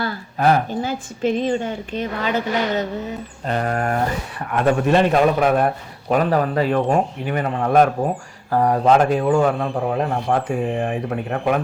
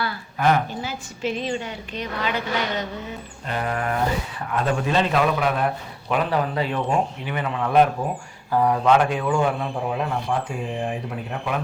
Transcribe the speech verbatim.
என்னாச்சு? பெரிய வீடா இருக்கு, வாடகைலாம் எவ்வளவு? அதை பற்றிலாம் நீ கவலைப்படாத. குழந்தை வந்தால் யோகம். இனிமேல் நம்ம நல்லா இருப்போம். வாடகை எவ்வளோ இருந்தாலும் பரவாயில்ல, நான் பார்த்து இது பண்ணிக்கிறேன். குழந்தை